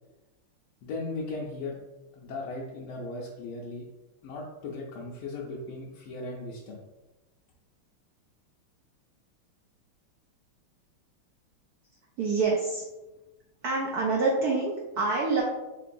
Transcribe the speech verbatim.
Then we can hear the right inner voice clearly, not to get confused between fear and wisdom. Yes. And another thing I love